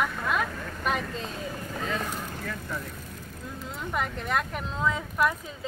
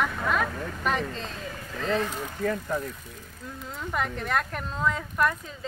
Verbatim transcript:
Ajá, para que... ochenta de... Uh-huh, para que vea que no es fácil de...